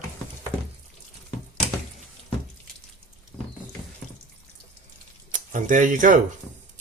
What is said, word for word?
And there you go.